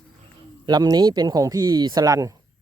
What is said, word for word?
ลำนี้เป็นของพี่สลัน